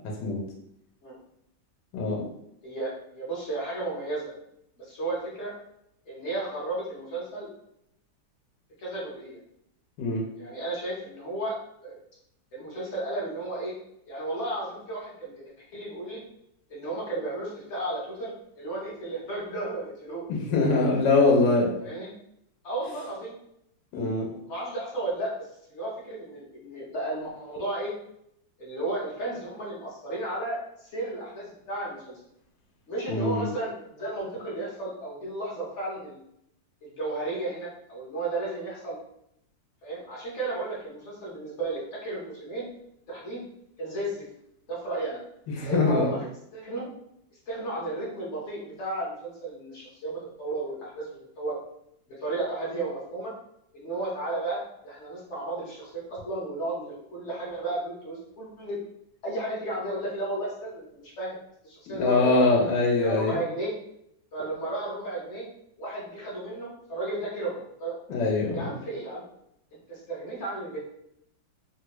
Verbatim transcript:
هتموت. مم. اه. هي هي بص، هي حاجه مميزه، بس هو الفكره ان هي خربت المسلسل في كذا جزئيه. امم. يعني انا شايف ان هو المسلسل قلب ان هو ايه، يعني والله العظيم في واحد كان بيحكي لي بيقول لي ان هم كانوا بيعملوا استفتاء على تويتر اللي هو نقتل الهباب ده ولا ما نقتلوش. لا والله. فاهمني؟ اه والله العظيم. اه. ما اعرفش ده حصل ولا لا، بس اللي هو فكره ان ان بقى الموضوع ايه، اللي هو الفانز هم اللي مأثرين على سير الاحداث بتاع المسلسل، مش ان هو امم. مثلا ده المنطقي اللي يحصل او دي اللحظه فعلا الجوهريه هنا او ان هو ده لازم يحصل. فاهم؟ عشان كده بقول لك المسلسل بالنسبه لي اخر الموسمين تحديد كان زي الزفت، ده في رايي انا، لان هم استغنوا استغنوا عن الريتم البطيء بتاع المسلسل، ان الشخصيات بتتطور والاحداث بتتطور بطريقه هاديه ومفهومه، ان هو تعالى بقى ده احنا نصنع ماضي الشخصيات اصلا ونقعد من كل حاجه بقى بنت تويست، كل اي حاجه تيجي عندنا يقول لك لا والله استنى انت مش فاهم الشخصيه دي اه ايوه ربع ايوه. جنيه، فلما راى ربع جنيه واحد جه خده منه فالراجل ده كده. طب يا ايوه. عم في ايه يا عم؟ انت استغنيت عن البيت.